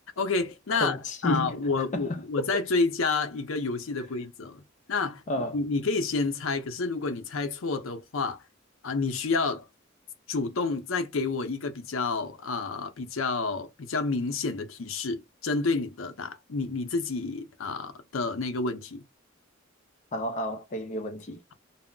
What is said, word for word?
OK，那空气。啊、我我我再追加一个游戏的规则。那你嗯，你可以先猜，可是如果你猜错的话，啊、你需要主动再给我一个比较啊、比较比较明显的提示，针对你的答你你自己啊、的那个问题。好好，可以，没有问题。